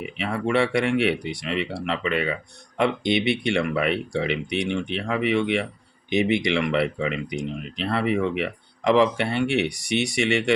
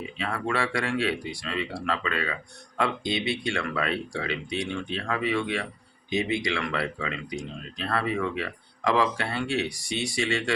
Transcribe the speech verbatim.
यहाँ गुणा करेंगे तो इसमें भी करना पड़ेगा। अब ए बी की लंबाई कड़िम तीन यूनिट यहाँ भी हो गया, ए बी की लंबाई कड़िम तीन यूनिट यहाँ भी हो गया। अब आप कहेंगे सी से लेकर